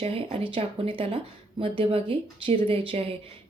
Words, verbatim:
आहे आणि चाकूने त्याला मध्यभागी चीर द्यायची आहे.